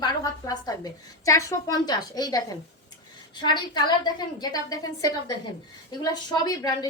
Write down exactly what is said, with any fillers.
বারো had plus থাকবে, চারশো পঞ্চাশ। এই দেখেন শাড়ির কালার দেখেন, গেট আপ দেখেন, সেট আপ দেখেন, এগুলো সবই ব্র্যান্ডেড